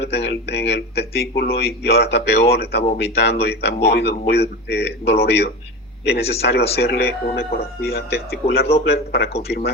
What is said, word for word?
en el, en el testículo y, y ahora está peor, está vomitando y está muy, muy eh, dolorido. Es necesario hacerle una ecografía testicular Doppler para confirmar